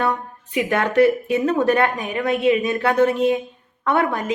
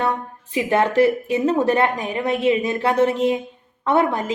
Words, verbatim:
സിദ്ധാർത്ഥ് എന്നു മുതലാ നേരം വൈകി എഴുന്നേൽക്കാൻ തുടങ്ങിയേ? അവർ മല്ലി